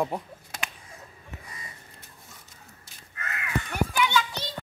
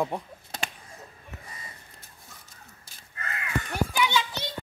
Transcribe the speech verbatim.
apa?